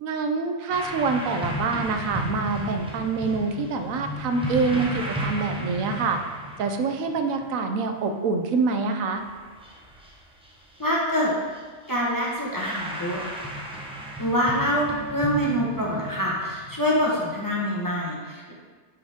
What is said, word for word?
งั้นถ้าชวนแต่ละบ้านนะคะมาแบ่งปันเมนูที่แบบว่าทำเองในกิจกรรมแบบนี้อะค่ะจะช่วยให้บรรยากาศเนี่ยอบอุ่นขึ้นไหมอะคะถ้าเกิดการแลกสูตรอาหารด้วยหรือว่าเล่าเรื่องเมนูโปรดอะค่ะช่วยบทสนทนาใหม่